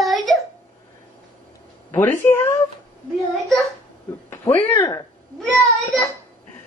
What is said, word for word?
Blood. What does he have? Blood. Where? Blood.